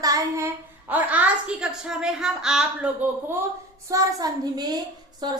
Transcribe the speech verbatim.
आए हैं और आज की कक्षा में हम आप लोगों को स्वर संधि में स्वर